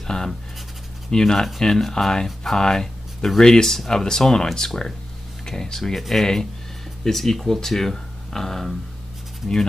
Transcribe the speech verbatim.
um, mu naught n I pi, the radius of the solenoid squared. Okay, so we get A is equal to um, mu naught